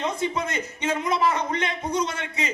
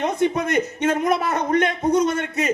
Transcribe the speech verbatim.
யோசிப்பது இதன் மூலமாக உள்ளே புகுவதற்கு